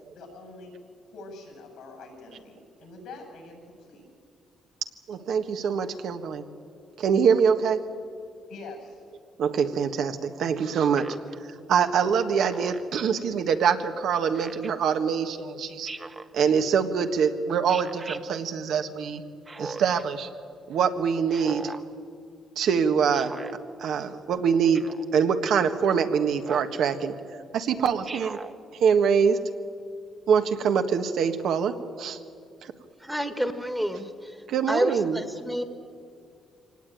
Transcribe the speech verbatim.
the only portion of our identity. And with that, I am complete. Well, thank you so much, Kimberly. Can you hear me okay? Yes. Okay, fantastic. Thank you so much. I, I love the idea, excuse me, that Doctor Carla mentioned her automation. She's, and it's so good to, we're all at different places as we establish what we need to, uh, uh, what we need and what kind of format we need for our tracking. I see Paula's hand, hand raised. Why don't you come up to the stage, Paula? Hi, good morning. Good morning. I was listening